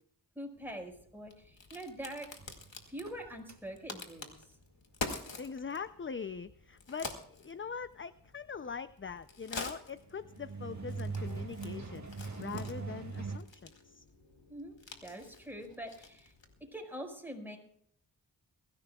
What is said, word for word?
Who pays? Or, you know, there are fewer unspoken rules. Exactly. But you know what? I kind of like that. You know, it puts the focus on communication rather than assumptions. Mhm. That is true, but it can also make